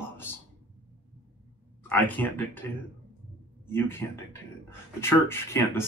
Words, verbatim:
loves. I can't dictate it. You can't dictate it. The church can't decide.